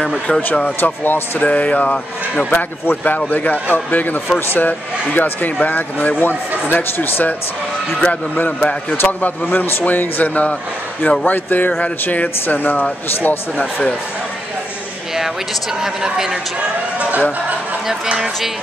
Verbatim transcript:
But Coach, uh, tough loss today. Uh, you know, back and forth battle. They got up big in the first set. You guys came back, and then they won the next two sets. You grabbed the momentum back. You know, talking about the momentum swings, and uh, you know, right there had a chance, and uh, just lost in that fifth. Yeah, we just didn't have enough energy. Yeah. Enough energy.